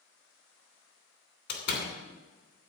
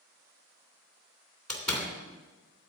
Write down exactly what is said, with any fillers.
(no speech)